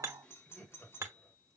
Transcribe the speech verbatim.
(no speech)